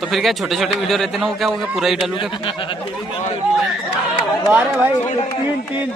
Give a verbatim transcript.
तो फिर क्या छोटे छोटे वीडियो रहते ना, वो क्या हो गया पूरा ही डालू क्या? अरे भाई तीन तीन